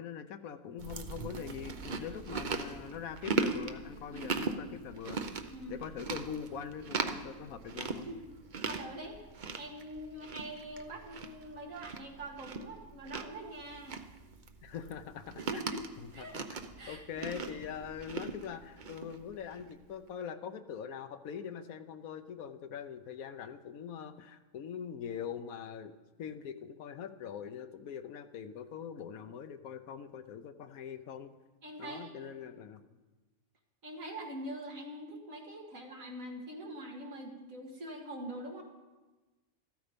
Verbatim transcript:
nên là chắc là cũng không không vấn đề gì. Đến lúc mà nó ra tiếp là vừa, anh coi bây giờ nó ra tiếp là vừa, để coi thử cái gu của anh với tôi có hợp được không. Thôi đi, em hay bắt mấy đứa bạn em coi cùng mà đâu thích nha. Ok thì uh, nói chung là uh, vấn đề anh chỉ coi, coi là có cái tựa nào hợp lý để mà xem không thôi, chứ còn thực ra thì thời gian rảnh cũng uh, cũng nhiều mà phim thì cũng coi hết rồi, nên cũng bây giờ cũng đang tìm có có bộ nào mới để coi không, coi thử coi có hay không. Em thấy đó, cho nên là, là em thấy là hình như anh thích mấy cái thể loại mà phim nước ngoài nhưng mà kiểu siêu anh hùng đồ đúng không?